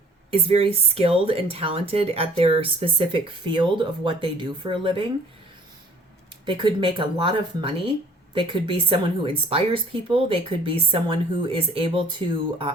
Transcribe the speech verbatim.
is very skilled and talented at their specific field of what they do for a living. They could make a lot of money. They could be someone who inspires people. They could be someone who is able to uh,